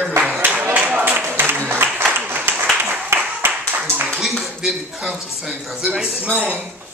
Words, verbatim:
We didn't come to sing because it was snowing.